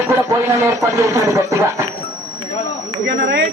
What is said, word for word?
కూడా పోయిన ఏర్పాటు చేశాడు గట్టిగా.